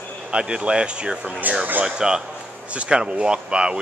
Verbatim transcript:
I did last year from here, but uh, it's just kind of a walk by.